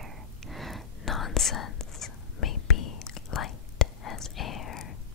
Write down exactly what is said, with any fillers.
Nonsense may be light as air,